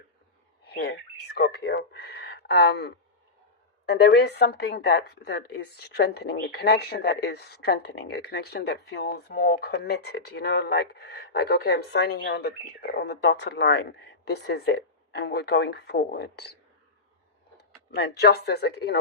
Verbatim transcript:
here, Scorpio. Um, and there is something that, that is strengthening, a connection that is strengthening, a connection that feels more committed, you know, like, like okay, I'm signing here on the, on the dotted line. This is it. And we're going forward. And just as, like, you know,